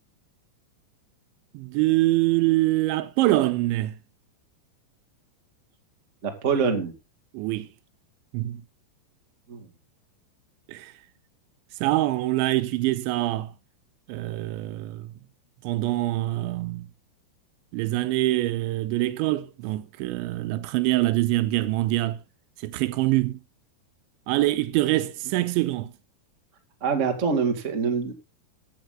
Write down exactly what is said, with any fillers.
De la Pologne. La Pologne. Oui. Ça, on l'a étudié ça euh, pendant euh, les années euh, de l'école. Donc, euh, la première, la deuxième guerre mondiale. C'est très connu. Allez, il te reste cinq secondes. Ah, mais attends, ne me fais, ne me-